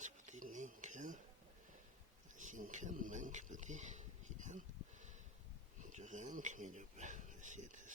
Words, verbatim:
seperti ini ke asingkan man seperti hitam juga kami coba